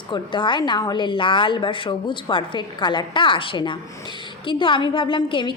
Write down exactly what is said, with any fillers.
করতে হয়, না হলে লাল বা সবুজ পারফেক্ট কালারটা আসে না। কিন্তু আমি ভাবলাম কেমিক্যাল